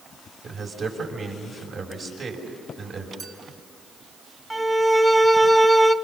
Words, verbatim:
It has different meanings in every state and every